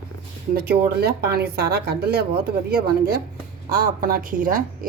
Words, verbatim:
ਨਿਚੋੜ ਲਿਆ, ਪਾਣੀ ਸਾਰਾ ਕੱਢ ਲਿਆ, ਬਹੁਤ ਵਧੀਆ ਬਣ ਗਿਆ। ਆ ਆਪਣਾ ਖੀਰਾ